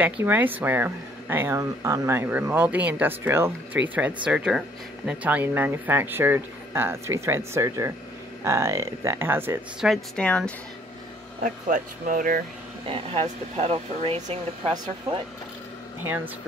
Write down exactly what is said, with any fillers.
Becky Rice, where I am on my Romaldi industrial three-thread serger, an Italian manufactured uh, three-thread serger uh, that has its thread stand, a clutch motor, it has the pedal for raising the presser foot, hands for